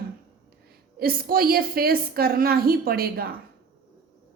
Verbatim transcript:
इसको ये फेस करना ही पड़ेगा।